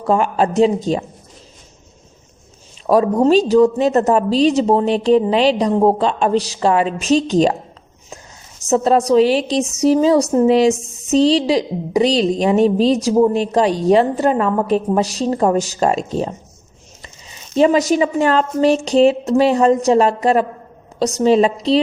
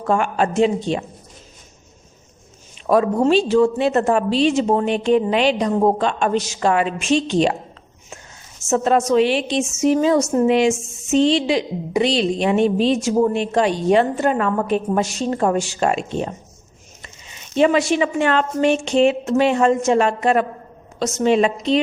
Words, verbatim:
का अध्ययन किया और भूमि जोतने तथा बीज बोने के नए ढंगों का आविष्कार भी किया। सत्रह सौ एक ईस्वी में उसने सीड ड्रिल यानी बीज बोने का यंत्र नामक एक मशीन का आविष्कार किया। यह मशीन अपने आप में खेत में हल चलाकर उसमें लकीर